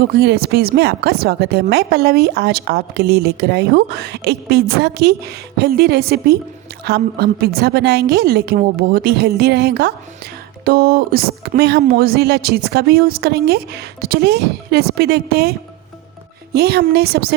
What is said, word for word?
Cooking recipes में आपका स्वागत है। मैं पल्लवी आज आपके लिए लेकर आई हूँ एक पिज़्ज़ा की हेल्दी रेसिपी। हम हम पिज़्ज़ा बनाएंगे लेकिन वो बहुत ही हेल्दी रहेगा, तो उसमें हम मोज़रेला चीज़ का भी यूज़ करेंगे। तो चलिए रेसिपी देखते हैं। ये हमने सबसे